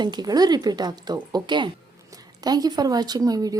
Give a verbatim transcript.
ಸಂಖ್ಯೆಗಳು ರಿಪೀಟ್ ಆಗ್ತವೆ. Okay, thank you for watching my video.